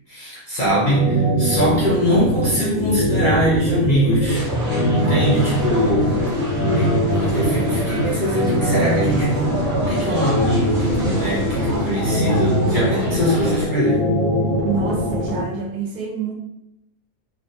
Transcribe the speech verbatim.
sabe? Só que eu não consigo considerar eles de amigos, entende? Tipo, eu, eu fico- fiquei pensando assim, o que que será que a gente, o que que é um amigo, o que que não é, o que que eu preciso? Já pensou se você escrever? Nossa, já, já pensei muito.